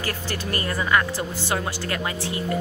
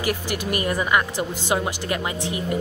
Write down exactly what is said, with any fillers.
gifted me as an actor with so much to get my teeth in.